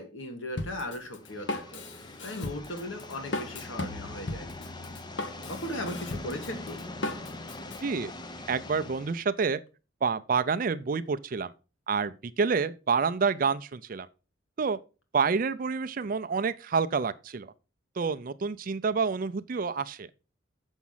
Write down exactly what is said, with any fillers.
ইন্দ্রিয়টা আরো সক্রিয় থাকে। তাই মুহূর্তগুলো অনেক বেশি স্মরণীয় হয়ে যায়। কখনো এমন কিছু করেছেন কি? জি, একবার বন্ধুর সাথে বা বাগানে বই পড়ছিলাম আর বিকেলে বারান্দার গান শুনছিলাম। তো বাইরের পরিবেশে মন অনেক হালকা লাগছিল। তো নতুন চিন্তা বা অনুভূতিও আসে।